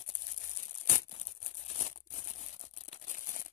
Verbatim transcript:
(no speech)